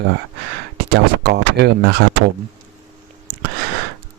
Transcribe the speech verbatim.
ที่จะเอาสกอร์เพิ่มนะครับผม